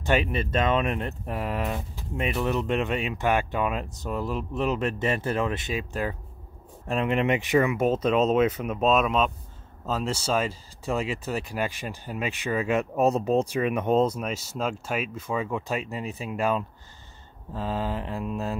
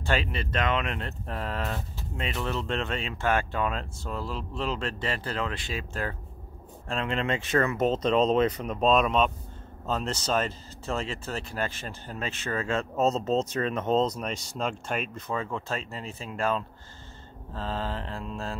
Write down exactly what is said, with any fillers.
tightened it down, and it uh, made a little bit of an impact on it, so a little, little bit dented out of shape there. And I'm going to make sure I'm bolted all the way from the bottom up on this side till I get to the connection, and make sure I got all the bolts are in the holes nice snug tight before I go tighten anything down. Uh, and then